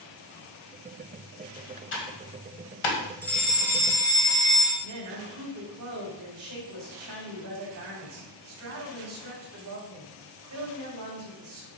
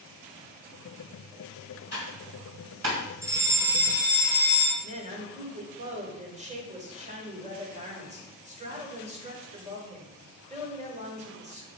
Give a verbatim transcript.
Men uncouthly clothed in shapeless, shiny leather garments straddled and stretched above him, filling their lungs with the